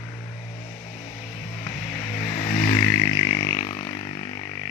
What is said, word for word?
(no speech)